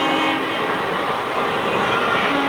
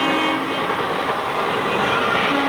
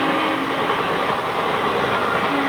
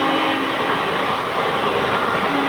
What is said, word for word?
(no speech)